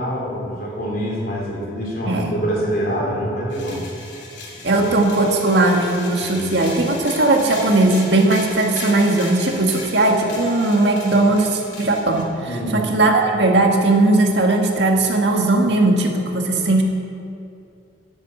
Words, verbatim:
o japonês, mas deixa uma cultura acelerada, não é? É o tonkotsu-ramen Sukiai. Tem outros restaurantes japoneses bem mais tradicionais, tipo Sukiai, tipo um McDonald's do Japão. Uhum. Só que lá na Liberdade tem uns restaurantes tradicionalzão mesmo, tipo que você se sente